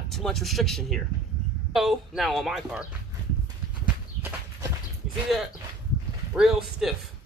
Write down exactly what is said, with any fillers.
too much restriction here. So now on my car, you see that? Real stiff.